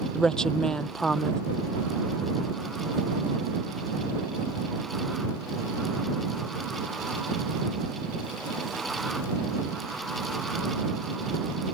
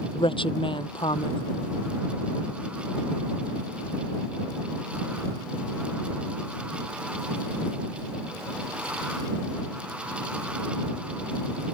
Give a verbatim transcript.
the wretched man palmered.